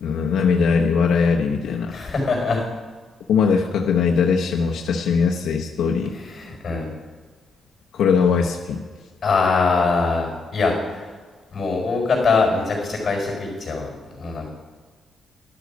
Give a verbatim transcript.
うん、涙あり、笑いありみたいな。ここまで深くない誰しも親しみやすいストーリー。うん。これがワイスピン。あー、いや、もう大方めちゃくちゃ解釈いっちゃうわ。もうなんか